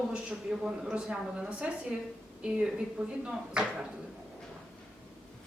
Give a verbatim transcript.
того, щоб його розглянули на сесії і відповідно затвердили.